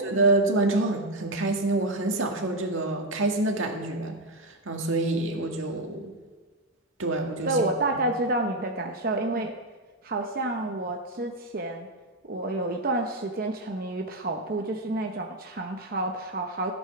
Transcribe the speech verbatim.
觉得做完之后很很开心，我很享受这个开心的感觉，然后所以我就，对，我就对，我大概知道你的感受，因为好像我之前我有一段时间沉迷于跑步，就是那种长跑跑好